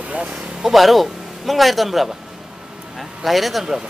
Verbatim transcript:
Oh baru? Emang lahir tahun berapa? Hah? Lahirnya tahun berapa?